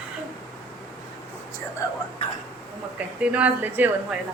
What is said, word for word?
मग काय तीन वाजले जेवण व्हायला.